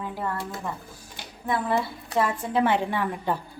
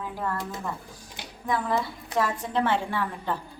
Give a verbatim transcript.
വേണ്ടി വാങ്ങിയതാണ്. ഇത് നമ്മൾ ചാച്ചൻ്റെ മരുന്നാണ് കേട്ടോ.